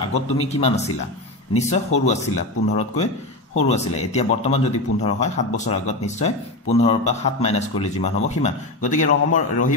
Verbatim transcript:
আগত তুমি কিমান আছিলা নিশ্চয় সৰু আছিলা পোন্ধৰ তকৈ সৰু আছিলা এতিয়া বৰ্তমান যদি পোন্ধৰ হয় সাত বছৰ আগত নিশ্চয় পোন্ধৰ পৰা সাত মাইনাস কৰিলে যিমান হ'ব সিমান গতিকে ৰহমৰ